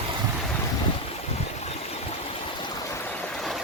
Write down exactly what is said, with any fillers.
(no speech)